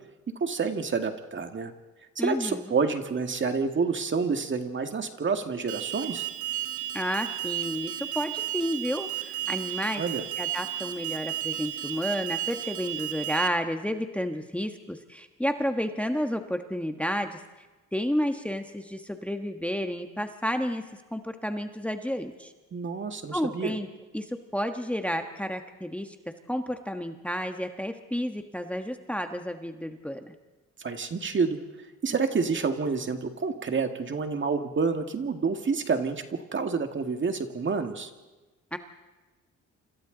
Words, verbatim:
e conseguem se adaptar, né? Será que isso Uhum. pode influenciar a evolução desses animais nas próximas gerações? Ah, sim, isso pode sim, viu? Animais que Olha, se adaptam melhor à presença humana, percebendo os horários, evitando os riscos e aproveitando as oportunidades, têm mais chances de sobreviverem e passarem esses comportamentos adiante. nossa, não Com o sabia. tempo, isso pode gerar características comportamentais e até físicas ajustadas à vida urbana. Faz sentido. E será que existe algum exemplo concreto de um animal urbano que mudou fisicamente por causa da convivência com humanos?